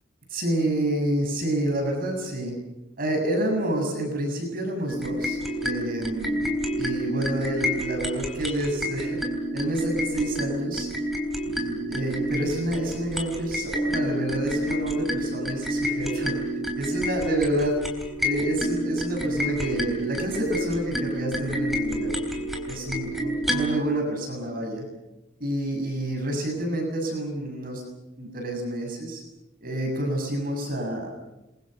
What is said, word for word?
Sí, sí, la verdad sí. Eh, éramos, en principio éramos dos. Eh, y bueno, él, la verdad que él es, él me saca seis años. Eh, pero es una, es una gran persona, de verdad, es un amor de persona ese sujeto. Es una, de verdad, eh, es, es una persona que, la clase de persona que querrías tener en tu vida. Es un- un- una muy buena persona, vaya. Y, y recientemente, hace unos tres meses, eh, conocimos a,